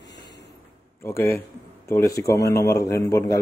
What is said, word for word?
Oke, tulis di komen nomor handphone kalian.